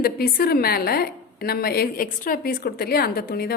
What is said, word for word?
இந்த பிசுறு மேலே நம்ம எக்ஸ்ட்ரா பீஸ் கொடுத்தலையே அந்த துணி தான்